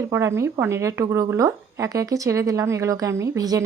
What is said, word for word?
এরপর আমি পনিরের টুকরোগুলো একে একে ছেড়ে দিলাম, এগুলোকে আমি ভেজে